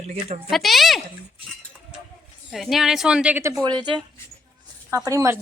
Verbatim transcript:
ਫਤਿਹ ਨਿਆਣੇ ਸੌਂਦੇ ਕਿਤੇ ਬੋਲੇ ਚ ਆਪਣੀ ਮਰਜ਼ੀ